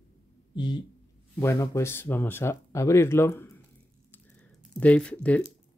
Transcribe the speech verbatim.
Y bueno, pues vamos a abrirlo. Dave de